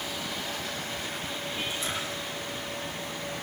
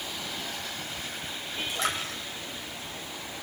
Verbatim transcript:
(no speech)